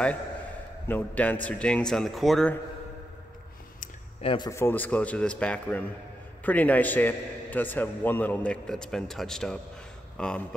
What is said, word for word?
No dents or dings on the quarter. And for full disclosure, this back rim, pretty nice shape. It does have one little nick that's been touched up. Um,